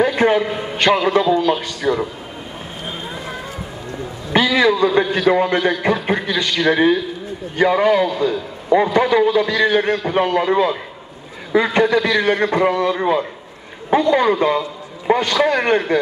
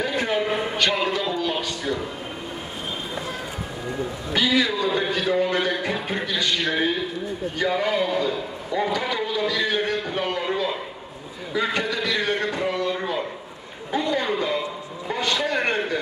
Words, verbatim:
tekrar çağrıda bulunmak istiyorum. Bin yıldır belki devam eden Kürt-Türk ilişkileri yara aldı. Orta Doğu'da birilerinin planları var. Ülkede birilerinin planları var. Bu konuda başka yerlerde